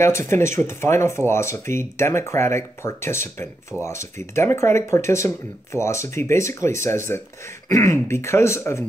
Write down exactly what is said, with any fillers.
Now to finish with the final philosophy, democratic participant philosophy. The democratic participant philosophy basically says that because of